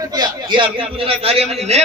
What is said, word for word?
या यार तुझे ना कार्य में